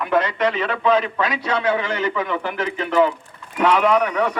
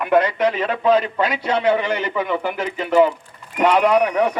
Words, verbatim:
அந்த ரைட்டில் எடப்பாடி பழனிசாமி அவர்களை இப்ப தந்திருக்கின்றோம். சாதாரண விவசாய